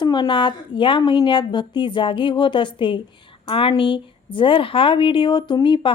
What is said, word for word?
मनात या महिन्यात भक्ती जागी होत असते. आणि जर हा व्हिडिओ तुम्ही पाह